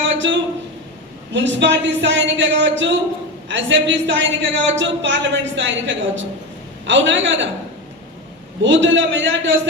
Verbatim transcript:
కావచ్చు, మున్సిపాలిటీ స్థాయి ఎన్నిక కావచ్చు, అసెంబ్లీ స్థాయి ఎన్నిక కావచ్చు, పార్లమెంట్ స్థాయి ఎన్నిక కావచ్చు. అవునా కదా? బూతుల్లో మెజార్టీ వస్తే